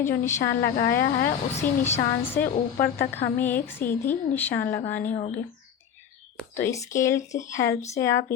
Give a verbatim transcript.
जो निशान लगाया है उसी निशान से ऊपर तक हमें एक सीधी निशान लगानी होगी। तो स्केल की हेल्प से आप